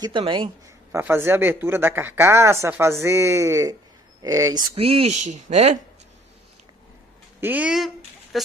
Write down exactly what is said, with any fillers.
aqui também, para fazer a abertura da carcaça, fazer é, squish, né? E